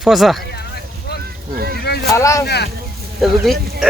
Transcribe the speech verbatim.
ফসা যদি